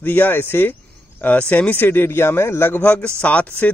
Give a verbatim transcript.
दिया इसे semi said area में लगभग सात से